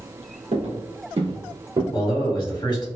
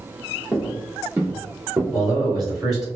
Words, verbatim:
Although it was the first